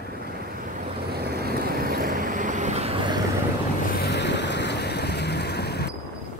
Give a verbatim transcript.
(no speech)